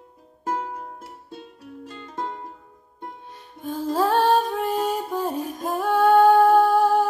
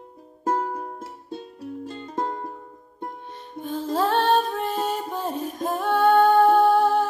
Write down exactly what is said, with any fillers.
Well, everybody hurts.